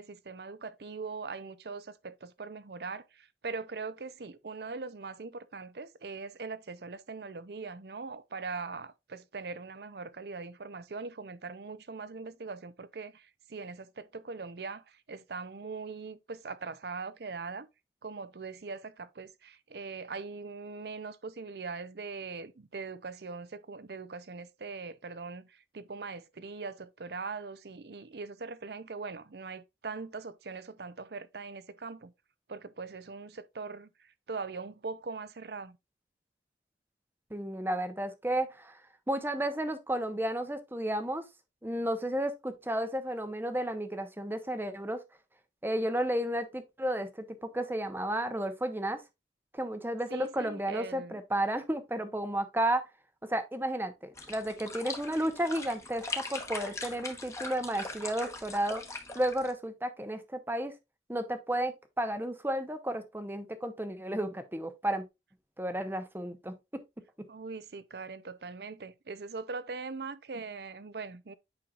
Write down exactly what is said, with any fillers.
sistema educativo, hay muchos aspectos por mejorar, pero creo que sí, uno de los más importantes es el acceso a las tecnologías, ¿no? Para pues tener una mejor calidad de información y fomentar mucho más la investigación, porque sí, en ese aspecto Colombia está muy pues atrasada o quedada. Como tú decías acá, pues eh, hay menos posibilidades de, de educación, de educación este, perdón, tipo maestrías, doctorados, y, y, y eso se refleja en que, bueno, no hay tantas opciones o tanta oferta en ese campo, porque pues es un sector todavía un poco más cerrado. Sí, la verdad es que muchas veces los colombianos estudiamos, no sé si has escuchado ese fenómeno de la migración de cerebros. Eh, yo lo leí en un artículo de este tipo que se llamaba Rodolfo Ginás, que muchas veces sí, los sí, colombianos eh... se preparan, pero como acá, o sea, imagínate, tras de que tienes una lucha gigantesca por poder tener un título de maestría o doctorado, luego resulta que en este país no te pueden pagar un sueldo correspondiente con tu nivel educativo, para empeorar el asunto. Uy, sí, Karen, totalmente. Ese es otro tema que, bueno,